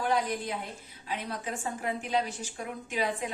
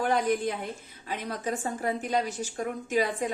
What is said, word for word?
आलेली आहे आणि मकर संक्रांतीला विशेष करून तिळाचे